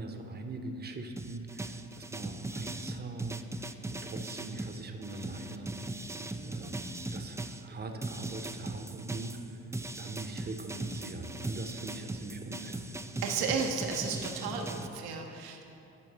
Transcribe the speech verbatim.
So einige Geschichten, dass man einzahlt und trotzdem die Versicherung alleine das hart erarbeitete Hab und Gut dann nicht rekompensieren. Und das finde ich ja ziemlich unfair. Es ist, es ist total unfair.